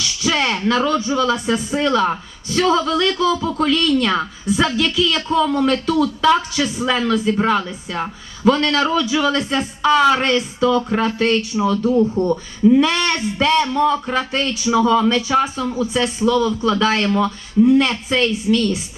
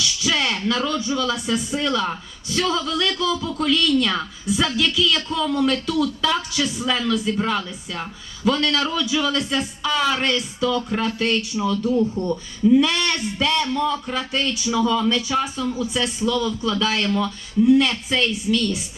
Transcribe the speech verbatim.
ще народжувалася сила цього великого покоління, завдяки якому ми тут так численно зібралися. Вони народжувалися з аристократичного духу, не з демократичного. Ми часом у це слово вкладаємо не цей зміст.